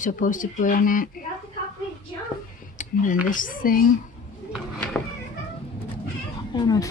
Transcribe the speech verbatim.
supposed to put on it, and then this thing, I don't know if